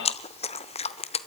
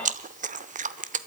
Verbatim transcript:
(no speech)